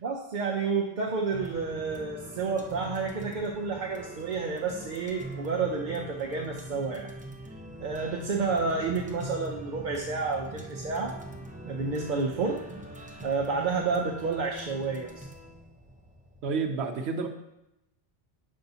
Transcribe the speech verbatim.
بس يعني بتاخد ال- السوا بتاعها، هي كده كده كل حاجة مستوية، هي بس ايه مجرد ان هي بتتجانس سوا يعني. آه، بتسيبها قيمة مثلا ربع ساعة أو تلت ساعة بالنسبة للفرن. آه، بعدها بقى بتولع الشواية. طيب بعد كده